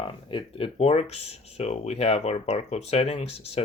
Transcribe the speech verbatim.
Um, it, it works. So we have our barcode settings set